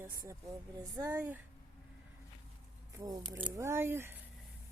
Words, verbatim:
Я все пообрізаю, пообриваю.